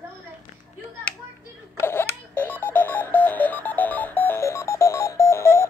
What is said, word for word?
You got work to do.